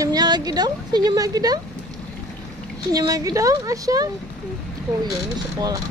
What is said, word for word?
Senyumnya lagi dong, senyum lagi dong. Senyum lagi dong, Asya. Oh iya, ini sekolah.